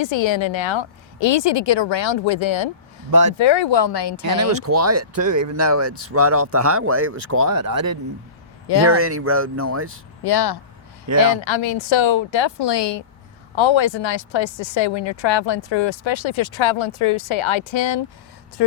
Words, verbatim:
Easy in and out, easy to get around within, but very well maintained. And it was quiet too, even though it's right off the highway, it was quiet. I didn't yeah. hear any road noise. Yeah. yeah. And I mean, so definitely always a nice place to stay when you're traveling through, especially if you're traveling through, say, I ten,